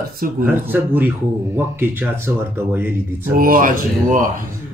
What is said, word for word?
هرڅه ګوري خو وقت چا څه ورته ویلي دي څه واه